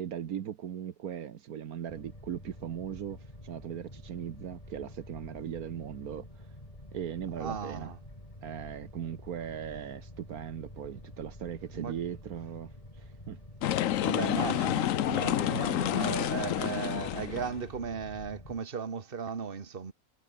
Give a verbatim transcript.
E dal vivo comunque, se vogliamo andare di quello più famoso, sono andato a vedere Chichén Itzá, che è la settima meraviglia del mondo, e ne vale la pena. Ah, È comunque stupendo, poi tutta la storia che c'è ma, dietro. vabbè, no, ma immagino che è, è- è grande come, come ce la mostra a noi, insomma.